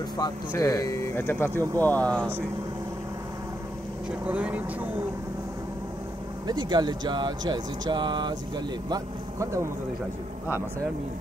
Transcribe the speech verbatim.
Il fatto sì, che... e ti è partito un po' a... Sì. Cerco di venire giù... Vedi galleggia, cioè se c'ha... si galleggia... Ma quando è un motore c'hai? Ah, ma stai al minimo.